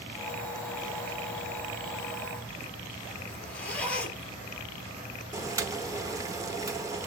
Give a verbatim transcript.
(no speech)